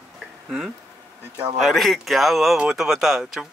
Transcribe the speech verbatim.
हम्म क्या बात? अरे क्या हुआ वो तो बता, चुप